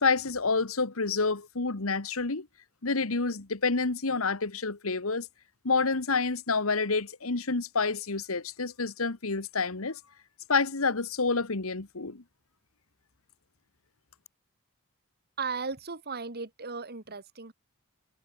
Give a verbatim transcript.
Spices also preserve food naturally. They reduce dependency on artificial flavors. Modern science now validates ancient spice usage. This wisdom feels timeless. Spices are the soul of Indian food. I also find it uh, interesting